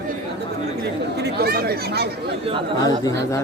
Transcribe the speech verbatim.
দুই হাজার